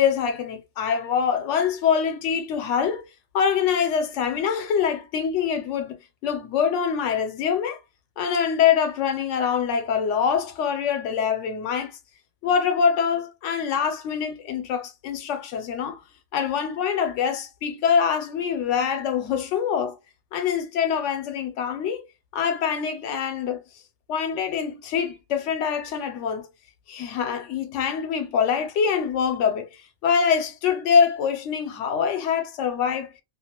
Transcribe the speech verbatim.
is iconic. I wa- once volunteered to help organize a seminar, like thinking it would look good on my resume, and ended up running around like a lost courier delivering mics, water bottles, and last minute instruc- instructions. You know, at one point, a guest speaker asked me where the washroom was, and instead of answering calmly, I panicked and pointed in three different directions at once. He, ha- he thanked me politely and walked away while I stood there questioning how I had survived